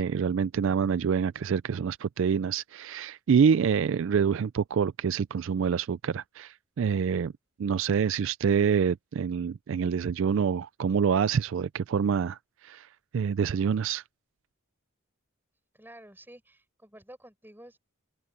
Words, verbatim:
eh, realmente nada más me ayuden a crecer, que son las proteínas. Y eh, reduje un poco lo que es el consumo del azúcar. Eh, no sé si usted en, en el desayuno, cómo lo haces o de qué forma eh, desayunas. Claro, sí, comparto contigo.